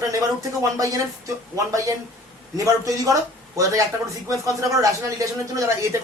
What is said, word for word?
neighbourhood থেকে one by N এর one by N neighbourhood তৈরি করো, ওদের একটা করে সিকোয়েন্স কনসিডার করো রেশনাল রিলেশনের জন্য, যারা এতে